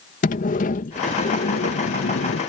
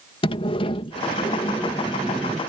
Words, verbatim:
(no speech)